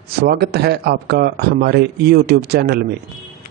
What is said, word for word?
स्वागत है आपका हमारे यूट्यूब चैनल में।